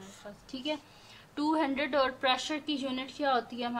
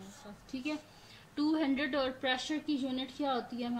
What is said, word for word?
ठीक है। Two hundred और प्रेशर की यूनिट क्या होती है